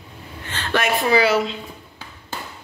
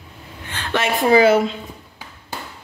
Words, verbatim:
Like, for real.